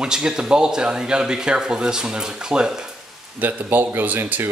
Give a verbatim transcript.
Once you get the bolt out, you got to be careful of this when there's a clip that the bolt goes into.